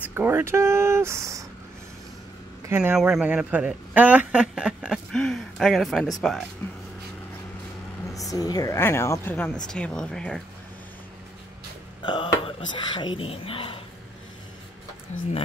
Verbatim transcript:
It's gorgeous. Okay, now where am I going to put it? I got to find a spot. Let's see here. I know, I'll put it on this table over here. Oh, it was hiding. Isn't that